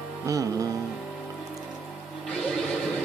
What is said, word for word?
Mm-hmm.